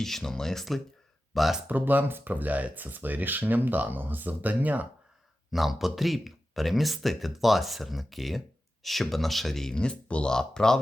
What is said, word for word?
логічно мислить, без проблем справляється з вирішенням даного завдання. Нам потрібно перемістити два сірники, щоб наша рівність була правильною.